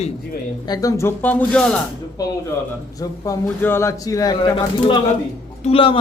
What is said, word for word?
জি ভাই একদম ঝোপ্পা মুজাওয়ালা ঝোপ্পা মুজাওয়ালা ঝোপ্পা মুজাওয়ালা চিলা একটা মাদি তুলা মাদি তুলা